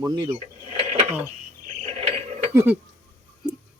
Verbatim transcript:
หมุนนี่ดูอ๋อ